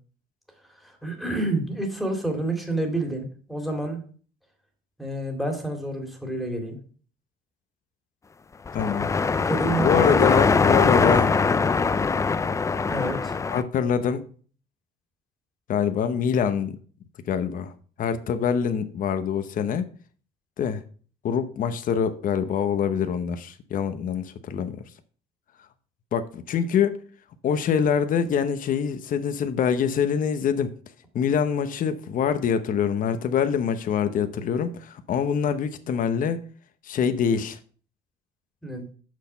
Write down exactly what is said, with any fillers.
Üç soru sordum. Üçünü de bildin. O zaman e, ben sana zor bir soruyla geleyim. Tamam. Bu arada, bu arada Evet. hatırladım. Galiba Milan'dı galiba. Hertha Berlin vardı o sene. De grup maçları galiba olabilir onlar. Yan- Yanlış hatırlamıyoruz. Bak çünkü o şeylerde yani şeyi senin senin belgeselini izledim. Milan maçı var diye hatırlıyorum. Hertha Berlin maçı var diye hatırlıyorum. Ama bunlar büyük ihtimalle şey değil. Ne?